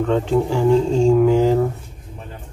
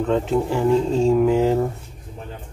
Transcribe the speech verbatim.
writing any email